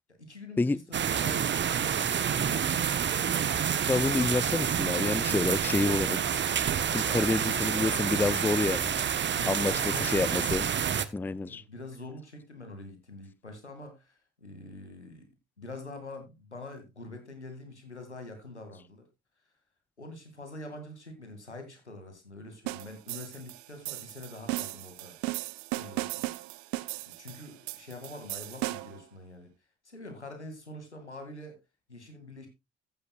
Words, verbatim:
Ya iki günümüzü Peki istiyorsan kitabını incelsene misin abi? Yani şey olarak, şey olarak. Şimdi Karadeniz'in sonu biliyorsun biraz zor ya. Anlaşması, şey yapması. Aynen. biraz zorluk çektim ben oraya gittiğimde ilk başta ama e, biraz daha bana, bana gurbetten geldiğim için biraz daha yakın davrandılar. Onun için fazla yabancılık çekmedim. Sahip çıktılar aslında öyle söyleyeyim. Ben üniversiteden bittikten sonra bir sene daha kaldım orada. Çünkü şey yapamadım ayrılamadım Giresun'dan yani. Seviyorum Karadeniz sonuçta maviyle yeşilin birleştiği